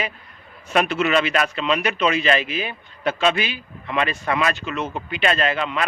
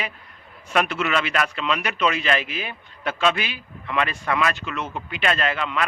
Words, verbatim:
संत गुरु रविदास का मंदिर तोड़ी जाएगी तो कभी हमारे समाज के लोगों को पीटा जाएगा, मारा